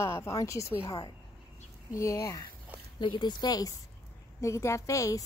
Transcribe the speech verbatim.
Love, aren't you, sweetheart? Yeah. Look at this face. Look at that face.